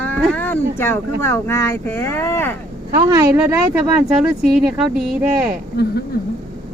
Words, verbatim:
เจ้าคือเว้าง่ายแท้เขาให้แล้วได้ชาวบ้านชาวฤาษีเนี่ยเขาดีแท้